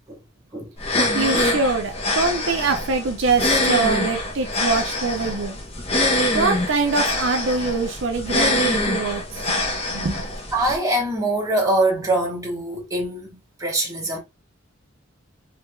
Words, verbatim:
You should. Don't be afraid to just uh, let it wash over you. What kind of art do you usually gravitate towards? I am more uh, drawn to impressionism.